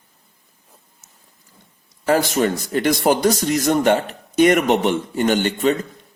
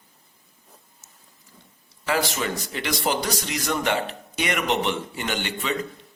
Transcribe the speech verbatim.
And students, it is for this reason that air bubble in a liquid